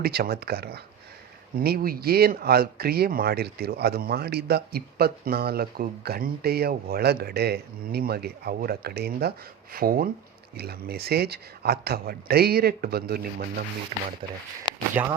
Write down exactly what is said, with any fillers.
ನೋಡಿ ಚಮತ್ಕಾರ, ನೀವು ಏನು ಆ ಕ್ರಿಯೆ ಮಾಡಿರ್ತೀರೋ ಅದು ಮಾಡಿದ ಇಪ್ಪತ್ನಾಲ್ಕು ಗಂಟೆಯ ಒಳಗಡೆ ನಿಮಗೆ ಅವರ ಕಡೆಯಿಂದ ಫೋನ್ ಇಲ್ಲ ಮೆಸೇಜ್ ಅಥವಾ ಡೈರೆಕ್ಟ್ ಬಂದು ನಿಮ್ಮನ್ನು ಮೀಟ್ ಮಾಡ್ತಾರೆ. ಯಾ